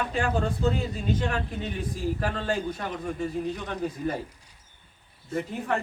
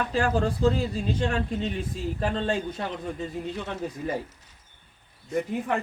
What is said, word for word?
টাকা খরচ করি জিনিস এখান কিনি লিছি কারণ লাই গুছা করতে জিনিস ওখান বেশি লাই বেটি